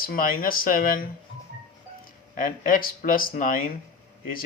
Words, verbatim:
minus seven and x plus nine is